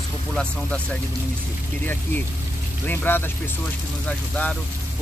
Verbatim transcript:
população da sede do município. Queria aqui lembrar das pessoas que nos ajudaram.